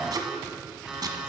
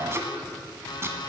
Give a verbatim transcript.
(no speech)